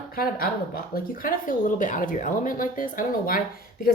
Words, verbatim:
kind of out of the box. Like, you kind of feel a little bit out of your element like this. I don't know why, because